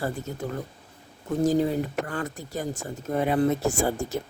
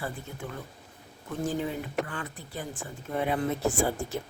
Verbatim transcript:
സാധിക്കത്തുള്ളൂ. കുഞ്ഞിന് വേണ്ടി പ്രാർത്ഥിക്കാൻ സാധിക്കും, ഒരമ്മയ്ക്ക് സാധിക്കും.